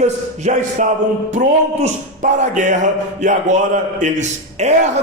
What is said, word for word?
já estavam prontos para a guerra e agora eles erram